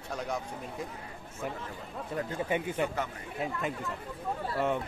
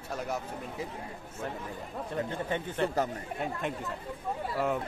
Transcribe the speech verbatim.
अच्छा लगा आपसे मिलके। चलो ठीक है, thank you sir. Thank thank you sir.